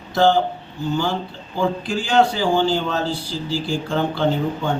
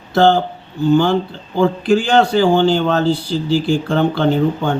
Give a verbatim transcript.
तप, मंत्र और क्रिया से होने वाली सिद्धि के क्रम का निरूपण